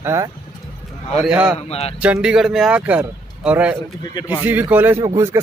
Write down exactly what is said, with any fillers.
है? और यहाँ चंडीगढ़ में आकर और किसी भी कॉलेज में घुस कर